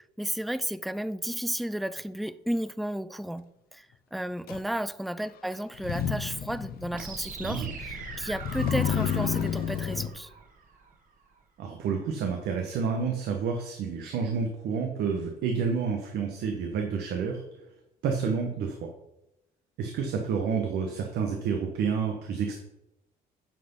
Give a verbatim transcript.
Mais c'est vrai que c'est quand même difficile de l'attribuer uniquement au courant. Hem, on a ce qu'on appelle, par exemple, la tache froide dans l'Atlantique Nord, qui a peut-être influencé des tempêtes récentes. Alors pour le coup, ça m'intéresse énormément de savoir si les changements de courant peuvent également influencer des vagues de chaleur, pas seulement de froid. Est-ce que ça peut rendre certains étés européens plus extrêmes?